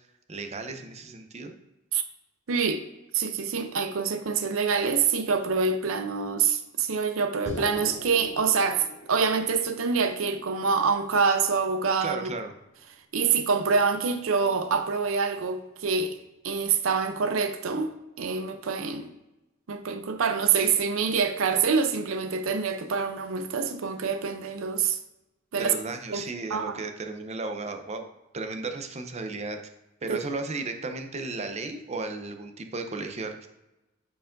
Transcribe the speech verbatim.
legales en ese sentido? Sí, sí, sí, sí, hay consecuencias legales si yo aprobé planos, si yo aprobé planos que, o sea, obviamente esto tendría que ir como a un caso, Claro, abogado, claro. y si comprueban que yo aprobé algo que eh, estaba incorrecto, eh, me pueden, me pueden culpar. No sé si me iría a cárcel o simplemente tendría que pagar una multa, supongo que depende de los, de De los las... daños, sí, de lo que determine el abogado. Wow, tremenda responsabilidad. ¿Pero eso lo hace directamente la ley o algún tipo de colegio de árbitros?